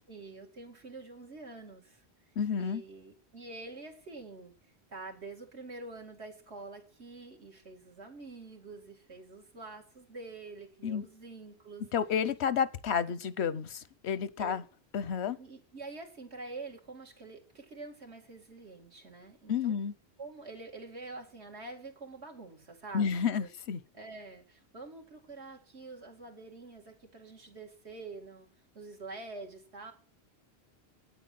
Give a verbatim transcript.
E eu tenho um filho de onze anos. Uhum. E, e ele, assim, tá desde o primeiro ano da escola aqui e fez os amigos, e fez os laços dele, criou os vínculos. Então, ele tá adaptado, digamos. Ele tá. É, Aham. e, e aí, assim, pra ele, como acho que ele. Porque criança é mais resiliente, né? Então, Uhum. como ele, ele vê, assim, a neve como bagunça, sabe? Tipo, Sim. é, vamos procurar aqui os- as ladeirinhas aqui pra gente descer no, nos sleds e tal.